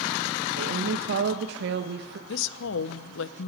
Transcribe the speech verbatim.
They only followed the trail we... This home, like